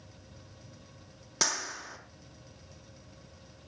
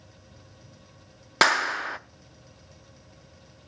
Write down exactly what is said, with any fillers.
(no speech)